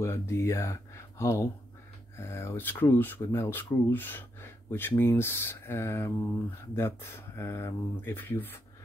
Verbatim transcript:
uh, the uh, hull uh, with screws, with metal screws, which means um, that um, if you've